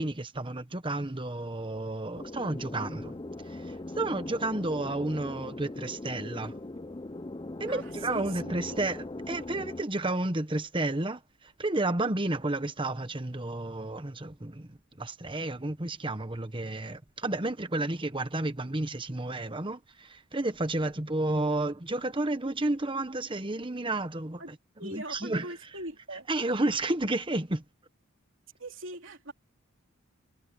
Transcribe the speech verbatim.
che stavano giocando, stavano giocando, stavano giocando a uno due tre stella. E mentre giocava un tre stella, e per- mentre giocava un tre stella, prende la bambina, quella che stava facendo, non so, la strega, come, come si chiama quello che... Vabbè, mentre quella lì che guardava i bambini se si muovevano, prende e faceva tipo giocatore duecentonovantasei, eliminato. Vabbè. Io, proprio come Squid. Eh, come Squid Game. Sì, sì, ma